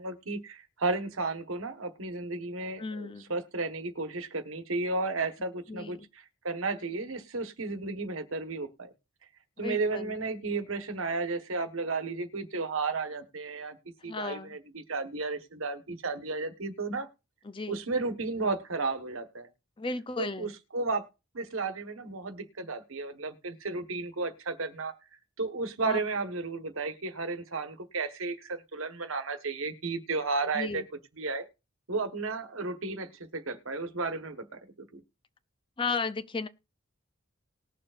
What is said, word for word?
कि हर इंसान को ना अपनी ज़िंदगी में हुँ। स्वस्थ रहने की कोशिश करनी चाहिए और ऐसा कुछ ना कुछ जी, करना चाहिए जिससे उसकी ज़िंदगी बेहतर भी हो पाए। तो मेरे मन बिल्कुल। में ना एक ये प्रश्न आया जैसे आप लगा लीजिए कोई त्योहार आ जाते हैं या किसी हाँ, भाई-बहन की शादी या रिश्तेदार की शादी आ जाती है तो ना जी, उसमें रूटीन बहुत खराब हो जाता है। तो बिल्कुल। उसको वापस लाने में ना बहुत दिक्कत आती है मतलब फिर से रूटीन को अच्छा करना। तो उस हाँ, बारे में आप ज़रूर बताएँ कि हर इंसान को कैसे एक संतुलन बनाना चाहिए कि त्योहार आए चाहे जी। कुछ भी आए, वो अपना रूटीन अच्छे से कर पाए? उस बारे में बताएँ ज़रूर। हाँ, देखिए ना